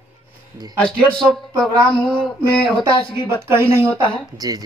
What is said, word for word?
Stage show programme में होता है कि बतकही नहीं होता है जी।